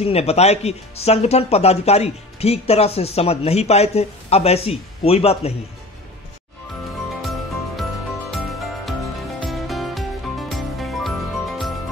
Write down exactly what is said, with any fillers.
सिंह ने बताया कि संगठन पदाधिकारी ठीक तरह से समझ नहीं पाए थे। अब ऐसी कोई बात नहीं है।